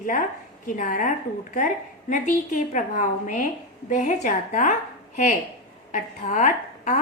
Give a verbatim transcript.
किनारा टूटकर नदी के प्रवाह में बह जाता है। अर्थात